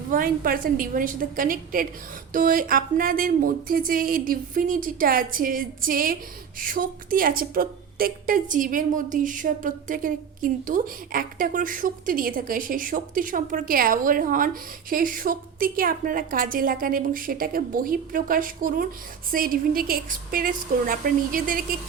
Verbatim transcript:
Divine person ডিভাইনের সাথে connected. তো আপনাদের মধ্যে যে এই ডিভিনিটিটা আছে, যে শক্তি আছে, প্রত্যেকটা জীবের মধ্যে ঈশ্বর প্রত্যেকের কিন্তু একটা করে শক্তি দিয়ে থাকে। সেই শক্তি সম্পর্কে অ্যাওয়ার হন, সেই শক্তিকে আপনারা কাজে লাগান এবং সেটাকে বহিঃপ্রকাশ করুন, সেই ডিভিনিটিকে এক্সপ্রেস করুন। আপনারা নিজেদেরকে